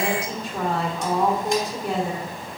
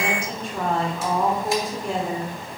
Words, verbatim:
and tribe all pull together